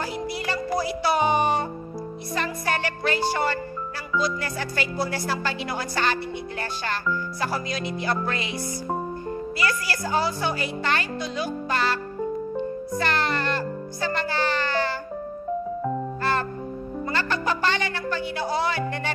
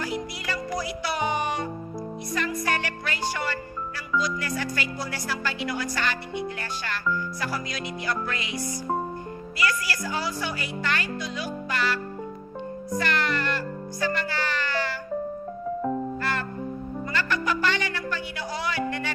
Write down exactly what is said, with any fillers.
Hindi lang po ito isang celebration ng goodness at faithfulness ng Panginoon sa ating iglesia, sa Community of Praise. This is also a time to look back sa sa mga uh, mga pagpapala ng Panginoon na